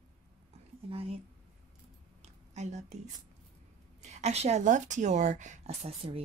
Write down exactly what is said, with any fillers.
And I, I love these. Actually, I love Dior accessories.